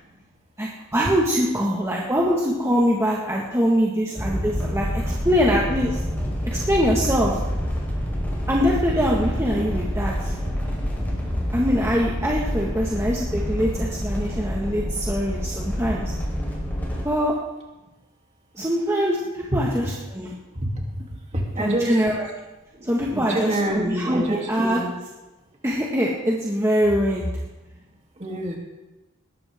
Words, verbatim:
Like, why would you call? Like, why would you call me back and tell me this and this? Like, explain at least. Explain yourself. I'm definitely I'm looking at you with that. I mean, I, I for a person, I used to take late explanation and late sorry sometimes. But sometimes people are just funny. I And don't know. generally, some people are just funny. Generally, How they're they just funny. act, it's very weird. Yeah.